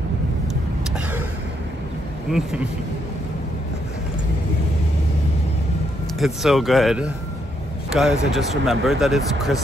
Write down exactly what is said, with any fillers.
It's so good. Guys, I just remembered that it's Christmas.